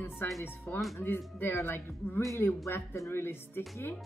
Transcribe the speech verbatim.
inside this foam, and these, they are like really wet and really sticky.